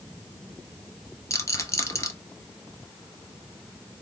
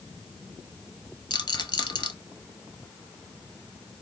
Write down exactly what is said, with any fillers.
(no speech)